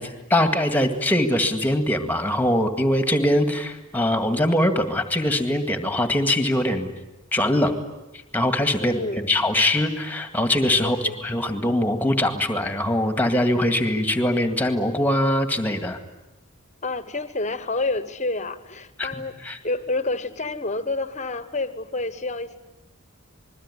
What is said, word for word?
大概在这个时间点吧。然后因为这边呃我们在墨尔本嘛，这个时间点的话，天气就有点转冷，然后开始变得有点潮湿，然后这个时候就会有很多蘑菇长出来，然后大家就会去去外面摘蘑菇啊之类的。啊，听起来好有趣呀！嗯，如如果是摘蘑菇的话，会不会需要一